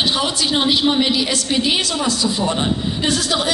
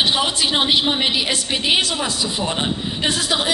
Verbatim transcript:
Traut sich noch nicht mal mehr die S P D, sowas zu fordern. Das ist doch